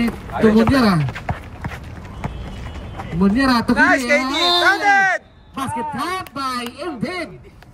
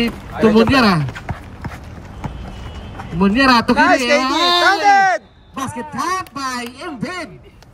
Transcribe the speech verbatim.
Tumunira. Munira to kiri. Basket caught by Invid.